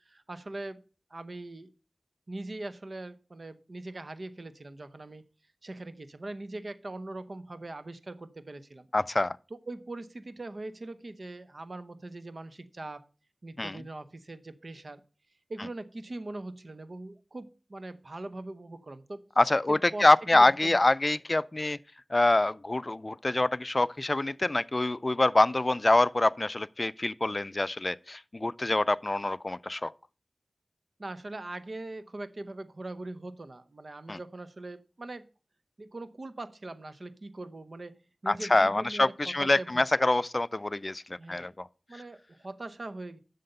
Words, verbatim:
আসলে আমি নিজেই আসলে মানে নিজেকে হারিয়ে ফেলেছিলাম যখন আমি সেখানে গিয়েছিলাম। মানে নিজেকে একটা অন্যরকমভাবে আবিষ্কার করতে পেরেছিলাম। আচ্ছা। তো ওই পরিস্থিতিটা হয়েছিল কি যে আমার মধ্যে যে, যে মানসিক চাপ, হুম, নিত্যদিনের অফিসের যে প্রেশার, হুম। এগুলো না কিছুই মনে হচ্ছিল না এবং খুব মানে ভালোভাবে উপভোগ করলাম। তো আচ্ছা, ওইটা কি এরপর আপনি থেকে আগেই আসলে আগেই কি আপনি আ ঘুর ঘুরতে যাওয়াটা কি শখ হিসাবে নিতেন? নাকি ওই ওইবার বান্দরবন যাওয়ার পরে আপনি আসলে ফি ফিল করলেন যে আসলে ঘুরতে যাওয়াটা আপনার অন্যরকম একটা শখ? না আসলে আগে খুব একটা এভাবে ঘোরাঘুরি হতো না। মানে আমি হুম। যখন আসলে মানে নি কোনো কুল পাচ্ছিলাম না আসলে কি করব? মানে নিজের আচ্ছা, জীবন মানে নিয়ে অনেক সবকিছু মিলে হতাশায় একটা ভুগছিলাম। মেসাকার অবস্থার মধ্যে পড়ে গিয়েছিলেন। হ্যাঁ, হ্যাঁ, এরকম। মানে হতাশা হয়ে